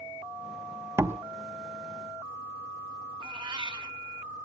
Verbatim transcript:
(no speech)